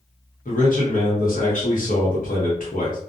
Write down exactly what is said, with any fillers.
The wretched man thus actually saw the planet twice.